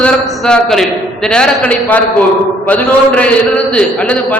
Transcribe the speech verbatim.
Correct. இந்த நேரங்களை பார்ப்போம். பதினொன்றிலிருந்து அல்லது